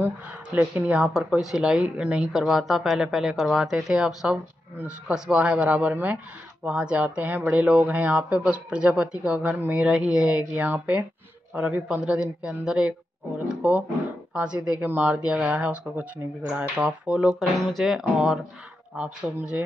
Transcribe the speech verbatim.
लेकिन यहाँ पर कोई सिलाई नहीं करवाता, पहले पहले करवाते थे, अब सब कस्बा है बराबर में, वहाँ जाते हैं, बड़े लोग हैं यहाँ पे। बस प्रजापति का घर मेरा ही है एक यहाँ पे, और अभी पंद्रह दिन के अंदर एक औरत को फांसी दे के मार दिया गया है, उसका कुछ नहीं बिगड़ा है। तो आप फॉलो करें मुझे और आप सब मुझे